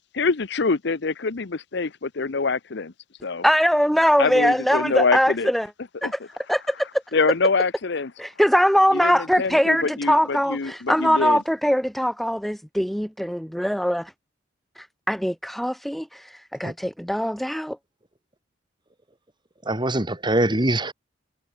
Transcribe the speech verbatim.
Here's the truth. There there could be mistakes, but there are no accidents. So I don't know, I man. That was no an accident. accident. There are no accidents. Because I'm all not prepared to, to you, talk all. You, I'm not did. all prepared to talk all this deep and blah, blah. I need coffee. I gotta take the dogs out. I wasn't prepared either.